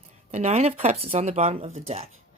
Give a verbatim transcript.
The Nine of Cups is on the bottom of the deck.